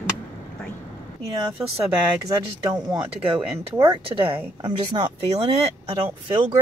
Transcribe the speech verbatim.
Bye. You know, I feel so bad because I just don't want to go into work today. I'm just not feeling it. I don't feel great.